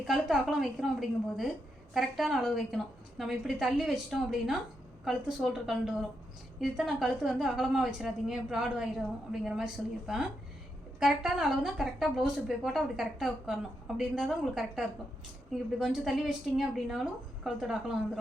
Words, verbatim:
கழுத்து அகலம் வைக்கிறோம் அப்படிங்கும்போது கரெக்டான அளவு வைக்கணும். நம்ம இப்படி தள்ளி வச்சிட்டோம் அப்படின்னா கழுத்து ஷோல்டர் கலண்டு வரும். இதுதான் நான் கழுத்து வந்து அகலமாக வச்சிடாதீங்க, ப்ராடு ஆகிடும் அப்படிங்கிற மாதிரி சொல்லியிருப்பேன். கரெக்டான அளவு தான் கரெக்டாக ப்ளவுஸ் இப்படி போட்டால் அப்படி கரெக்டாக உட்காரணும். அப்படி இருந்தால் தான் உங்களுக்கு கரெக்டாக இருக்கும். நீங்கள் இப்படி கொஞ்சம் தள்ளி வச்சிட்டிங்க அப்படின்னாலும் கழுத்தோட அகலம் வந்துடும்.